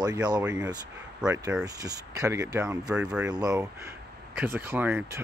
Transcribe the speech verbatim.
yellowing is right there. It's just cutting it down very, very low because the client